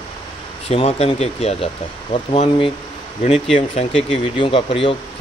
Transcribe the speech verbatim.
सीमांकन के किया जाता है। वर्तमान में गणितीय एवं सांख्यिकी विधियों का प्रयोग